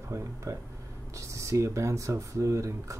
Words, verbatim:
point, but just to see a band so fluid and